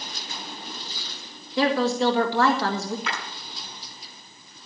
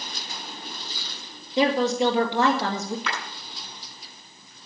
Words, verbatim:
There goes Gilbert Blythe on his week.